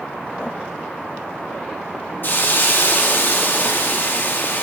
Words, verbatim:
(no speech)